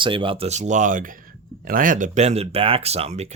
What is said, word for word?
say about this lug, and I had to bend it back some because